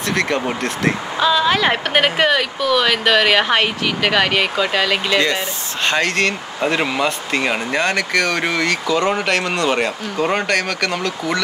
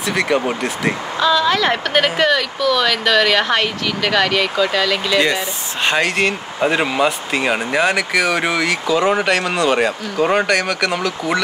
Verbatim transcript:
specific about this thing? Uh, I like. But then, ipo endo area hygiene the carry ikote allengile yes, hygiene adir must thing aanu. Njanake oru ee corona time ennu parayam. Corona time okke nammal